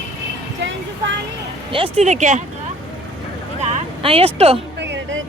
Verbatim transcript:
ಎಷ್ಟಿದಕ್ಕೆ ಹಾಂ ಎಷ್ಟು